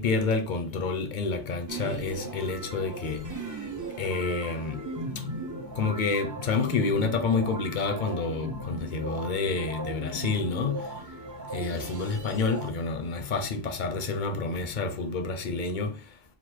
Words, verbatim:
pierda el control en la cancha es el hecho de que eh, como que sabemos que vivió una etapa muy complicada cuando, cuando llegó de, de Brasil, ¿no? Eh, al fútbol español, porque no, no es fácil pasar de ser una promesa del fútbol brasileño